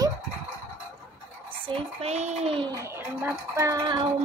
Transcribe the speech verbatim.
Save pa eh. Ang mapaw.